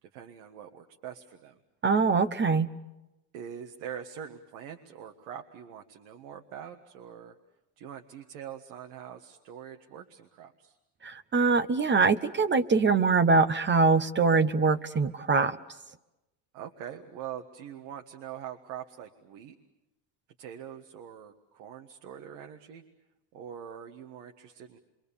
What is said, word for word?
depending on what works best for them. Oh, okay. Is there a certain plant or crop you want to know more about, or do you want details on how storage works in crops? Uh, yeah, I think I'd like to hear more about how storage works in crops. Okay, well, do you want to know how crops like wheat, potatoes, or corn store their energy? Or are you more interested in